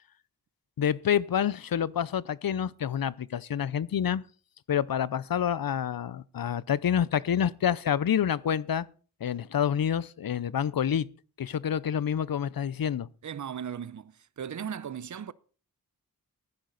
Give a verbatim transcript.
De PayPal yo lo paso a Taquenos, que es una aplicación argentina, pero para pasarlo a, a Taquenos, Taquenos te hace abrir una cuenta en Estados Unidos en el banco Lead, que yo creo que es lo mismo que vos me estás diciendo. Es más o menos lo mismo. Pero tenés una comisión por